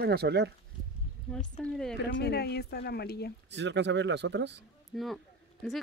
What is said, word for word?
Van a solear. Ahí está, mira, ya. Pero mira, ahí está la amarilla. ¿Sí se alcanza a ver las otras? No.